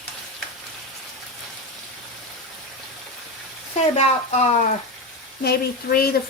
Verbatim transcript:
say about uh, maybe three to